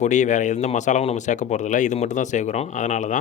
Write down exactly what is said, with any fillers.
பொடி வேறு எந்த மசாலாவும் நம்ம சேர்க்க போகிறதில்ல, இது மட்டும் தான் சேர்க்குறோம். அதனால தான்